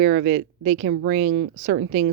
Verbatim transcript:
aware of it, they can bring certain things